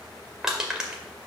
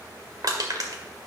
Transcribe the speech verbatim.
(no speech)